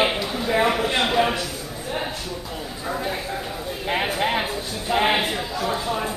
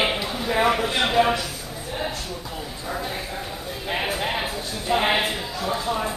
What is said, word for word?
Come down, put them down. Short time. Short time.